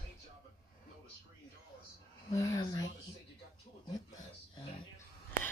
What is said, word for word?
Where am I? What the hell?